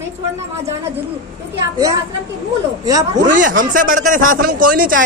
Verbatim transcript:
नहीं छोड़ना, वहाँ जाना जरूर, क्योंकि आप आश्रम के मूल हो। हमसे बढ़कर इस आश्रम कोई नहीं चाहे।